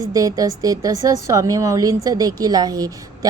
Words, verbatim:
देत असते, तसंच स्वामी माऊलींचं देखील आहे. त्या